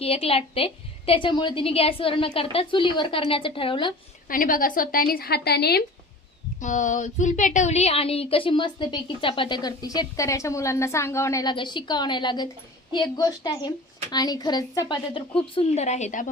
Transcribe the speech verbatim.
की एक लाटते, त्याच्यामुळे तिने गॅसवर न करता चुलीवर करण्याचं ठरवलं. आणि बघा स्वतःनेच हाताने चूल पेटवली आणि कशी मस्तपैकी चपात्या करते. शेतकऱ्याच्या मुलांना सांगावं नाही लागत, शिकावं नाही लागत, ही एक गोष्ट आहे. आणि खरंच चपात्या तर खूप सुंदर आहेत.